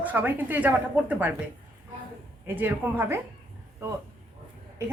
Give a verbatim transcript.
সবাই কিন্তু এই জামাটা পরতে পারবে, এই যে এরকমভাবে। তো